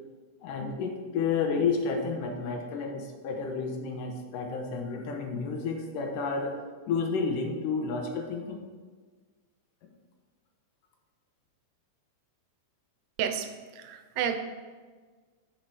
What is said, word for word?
and it uh, really strengthens mathematical and better reasoning and patterns and rhythm in musics that are closely linked to logical thinking. Yes, I